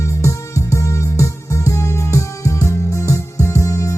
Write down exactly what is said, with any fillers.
(no speech)